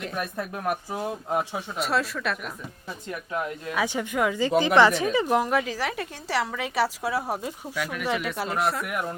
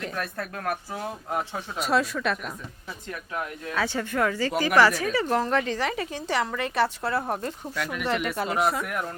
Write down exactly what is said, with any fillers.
Price থাকবে মাত্র ছয়শো টাকা ছয়শো টাকা আচ্ছা একটা এই যে আচ্ছা ভিউয়ার দেখতেই পাচ্ছেন এটা গঙ্গা ডিজাইন, এটা কিন্তু আমরা এই কাজ করা হবে, খুব সুন্দর একটা কালেকশন।